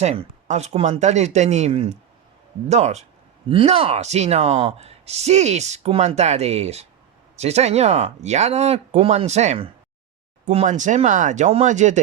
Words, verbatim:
als comentaris tenim dos, no, sinó sis comentaris. Sí senyor, i ara comencem. Comencem a Jaume G T.